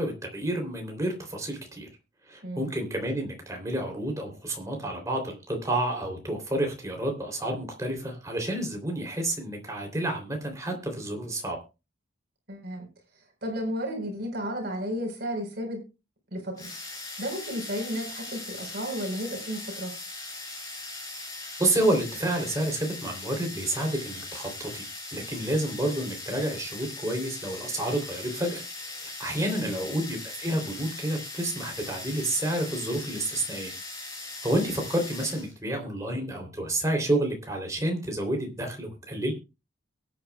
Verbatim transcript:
بالتغيير من غير تفاصيل كتير. إمم. ممكن كمان إنِّك تعملي عروض أو خصومات على بعض القطع أو توفّري اختيارات بأسعار مختلفة علشان الزبون يحس إنِّك عادلة عامةً حتى في الظروف الصعبة. فهمت. طب لو مورد جديد عرض عليَّ سعر ثابت لفترة، ده ممكن يساعدني إن أنا أتحكم في الأسعار والّا هيبقى فيه مخاطرة؟ بُصّي، هو الاتفاق على سعر ثابت مع المورد بيساعدِك إنِّك تخطّطي، لكن لازم برضه إنِّك تراجعي الشروط كويس لو الأسعار اتغيّرت فجأة. أحيانًا العقود بيبقى فيها بنود كده بتسمح بتعديل السعر في الظروف الاستثنائية. هو أنتِ فكرتِ مثلًا إنِّك تبيعي أونلاين أو توسّعي شغلِك علشان تزوّدي الدخل وتقللي؟